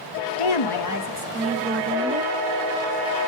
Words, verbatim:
And my eyes explain for them.